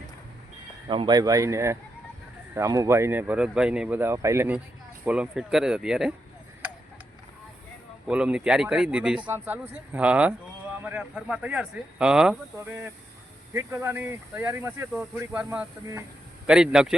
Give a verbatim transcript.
રામભાઈ ભાઈ ને રામુભાઈ ને ભરતભાઈ ને બધા ફાઇલની કોલમ ફિટ કરે છે અત્યારે. કોલમની તૈયારી કરી દીધી કામ ચાલુ છે. હા તો અમારે ફર્મા તૈયાર છે. હા તો હવે ફિટ કરવાની તૈયારીમાં છે તો થોડીક વારમાં તમે કરી જ નાખજો.